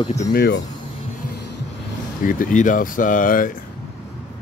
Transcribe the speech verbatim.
Look at the meal. You get to eat outside.